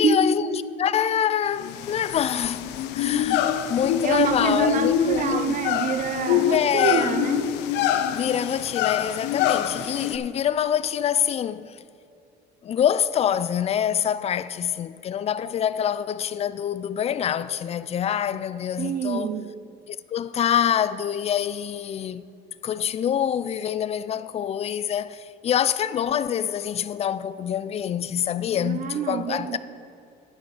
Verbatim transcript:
Normal. Muito normal. Natural, né? Vira, é, rotina, né? Vira rotina, exatamente. E, e vira uma rotina assim, gostosa, né? Essa parte, assim. Porque não dá pra virar aquela rotina do, do burnout, né? De ai meu Deus, eu tô Sim. esgotado, e aí continuo vivendo a mesma coisa. E eu acho que é bom, às vezes, a gente mudar um pouco de ambiente, sabia? Tipo, a- Uhum.